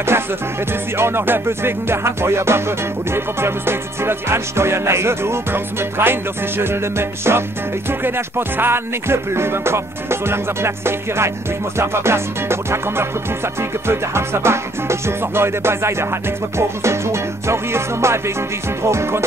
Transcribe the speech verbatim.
Klasse. Jetzt ist sie auch noch nervös wegen der Handfeuerwaffe. Und die Hip-Hop-Jam ist nicht zu Ziel, als ich ansteuern lasse. Ey, du kommst mit rein, los, ich schüttle mit dem Schopf. Ich zucke der spontan den Knüppel überm Kopf. So langsam platze ich hier rein, ich muss da verblassen. Pro Tag kommt noch Geprüfsartikel, gefüllte Hamsterbacken. Ich schub's noch Leute beiseite, hat nichts mit Drogen zu tun. Sorry, ist normal wegen diesem Drogenkonsum.